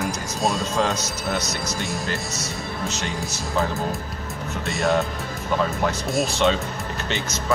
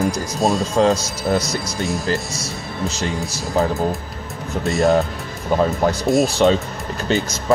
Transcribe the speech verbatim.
And it's one of the first sixteen bit uh, machines available for the uh, for the home place. Also, it can be expanded.